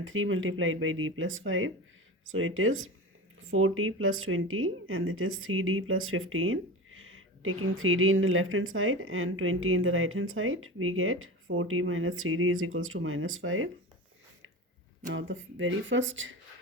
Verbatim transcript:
three multiplied by d plus five. So it is four t plus twenty, and it is three d plus fifteen. Taking three d in the left hand side and twenty in the right hand side, we get four t minus three d is equals to minus five. Now the very first